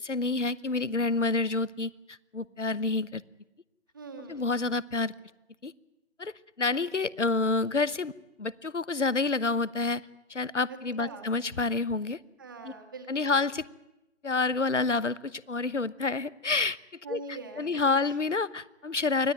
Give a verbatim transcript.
ऐसा नहीं है कि मेरी ग्रैंडमदर जो थी वो प्यार नहीं करती थी, वो भी हुँ। बहुत ज़्यादा प्यार करती थी। पर नानी के अ, घर से बच्चों को कुछ ज़्यादा ही लगाव होता है। शायद आप मेरी बात अच्छा। समझ पा रहे होंगे कि हाँ, बिल्कुल। ननिहाल से प्यार वाला लेवल कुछ और ही होता है क्योंकि सही है। ननिहाल में ना हम शरारत